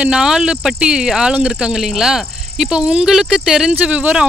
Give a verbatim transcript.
நாலு பட்டி ஆளுங்க இருக்காங்க இல்லைங்களா? இப்போ உங்களுக்கு தெரிஞ்ச விவரம்